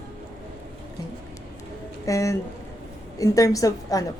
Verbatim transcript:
And in terms of ano